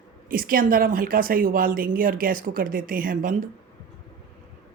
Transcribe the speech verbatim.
इसके अंदर हम हल्का सा ही उबाल देंगे और गैस को कर देते हैं बंद।